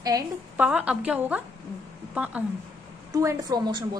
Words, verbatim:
and पा अब क्या होगा, टू एंड फ्रो मोशन बोलते